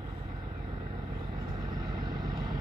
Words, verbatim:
(no speech)